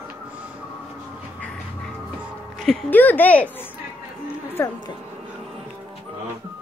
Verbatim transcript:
Do this or something.